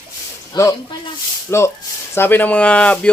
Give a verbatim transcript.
Lo, lo, sabi ng mga view